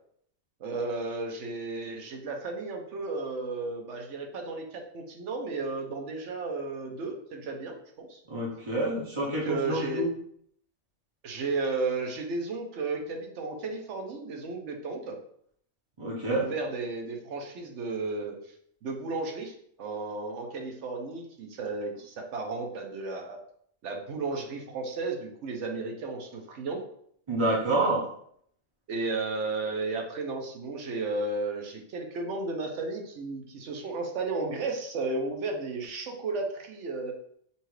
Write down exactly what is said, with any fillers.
Euh, j'ai, j'ai de la famille un peu, euh, bah, je dirais pas dans les quatre continents, mais euh, dans déjà euh, deux, c'est déjà bien, je pense. Ok. Sur quel Donc euh, continent du j'ai, coup? j'ai, euh, j'ai des oncles euh, qui habitent en Californie, des oncles, des tantes, Ok. qui ont ouvert des, des franchises de, de boulangerie en, en Californie qui, s'a- qui s'apparentent à de la, la boulangerie française. Du coup, les Américains en sont friands. D'accord. Et, euh, et après, non, sinon, j'ai euh, j'ai quelques membres de ma famille qui, qui se sont installés en Grèce et ont ouvert des chocolateries. euh,